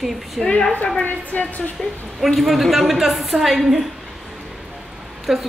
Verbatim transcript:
Stäbchen. Ja, ist aber jetzt ja zu spät. Und ich wollte damit das zeigen.